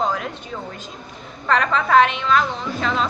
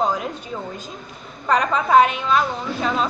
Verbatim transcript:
horas de hoje para faltarem um aluno, que é o nosso